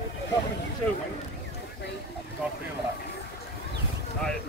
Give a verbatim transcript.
Children. Can't feel that. No.